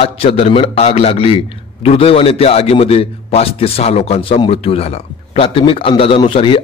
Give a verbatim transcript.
आजच्या दरम्यान आग लागली। दुर्दैवाने त्या आगीमध्ये पाच ते सहा लोकांचा मृत्यू झाला। प्राथमिक अंदाजानुसार ही